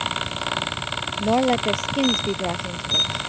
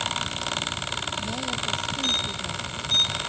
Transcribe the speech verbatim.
More like a skin-free graphic input.